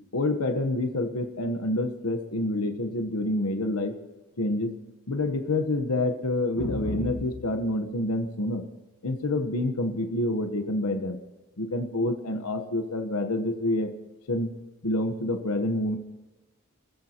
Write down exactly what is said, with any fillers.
Old patterns resurface and under stress in relationship during major life changes. But the difference is that uh, with awareness, you start noticing them sooner. Instead of being completely overtaken by them, you can pause and ask yourself whether this reaction belongs to the present moment